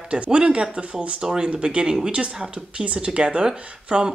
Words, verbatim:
We don't get the full story in the beginning. We just have to piece it together from